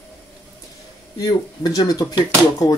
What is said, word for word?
I będziemy to piekli około